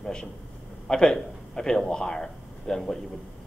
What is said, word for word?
commission. I pay I pay a little higher than what you would